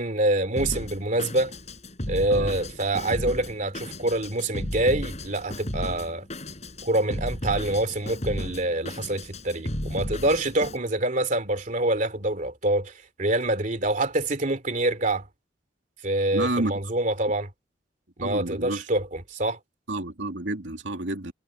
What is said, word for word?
موسم بالمناسبة. فعايز اقول لك ان هتشوف كرة الموسم الجاي لا هتبقى كرة من امتع المواسم ممكن اللي حصلت في التاريخ، وما تقدرش تحكم اذا كان مثلا برشلونة هو اللي هياخد دوري الابطال، ريال مدريد او حتى السيتي ممكن يرجع في لا في لا، المنظومة طبعا. ما صعبة تقدرش برشلونة، تحكم، صح؟ صعبة صعبة جدا، صعبة جدا.